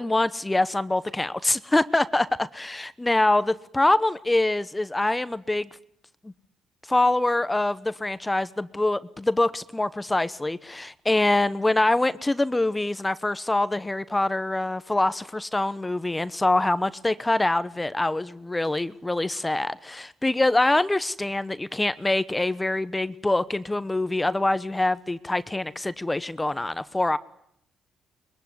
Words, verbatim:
once, yes, on both accounts. Now, the problem is, is I am a big follower of the franchise, the book, the books more precisely. And when I went to the movies and I first saw the Harry Potter uh, Philosopher's Stone movie and saw how much they cut out of it, I was really, really sad. Because I understand that you can't make a very big book into a movie, otherwise you have the Titanic situation going on, a four